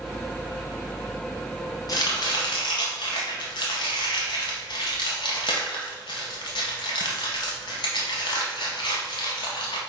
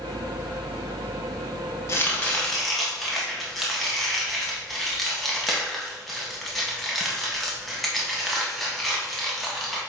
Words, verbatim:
(no speech)